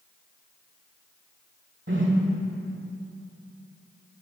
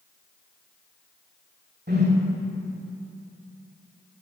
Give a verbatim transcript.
(no speech)